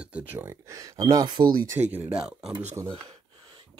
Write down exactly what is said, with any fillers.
the joint. I'm not fully taking it out. I'm just going to